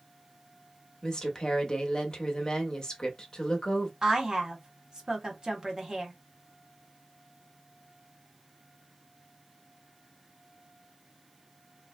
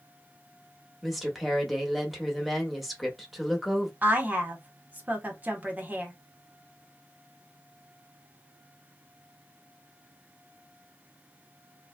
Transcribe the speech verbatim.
Mister Paraday lent her the manuscript to look over. I have, spoke up Jumper the Hare.